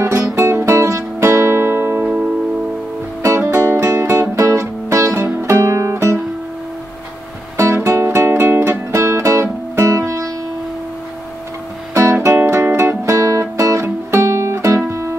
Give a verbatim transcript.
(no speech)